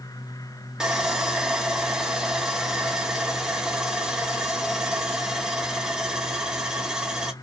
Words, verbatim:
(no speech)